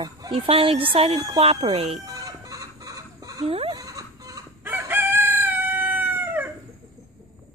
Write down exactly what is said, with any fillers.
You finally decided to cooperate. Yeah?